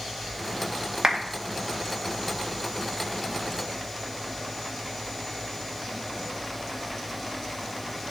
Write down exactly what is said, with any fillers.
(no speech)